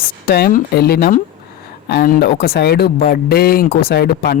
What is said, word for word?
time వెళ్ళినాం and ఒక side birthday ఇంకో సైడ్ పండుగ